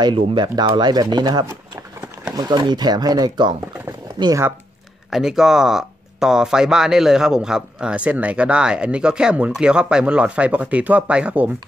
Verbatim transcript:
หลุมแบบดาวไลท์แบบนี้นะครับมันก็มีแถมให้ในกล่องนี่ครับอันนี้ก็ต่อไฟบ้านได้เลยครับผมครับอ่าเส้นไหนก็ได้อันนี้ก็แค่หมุนเกลียวเข้าไปเหมือนหลอดไฟปกติทั่วไปครับผม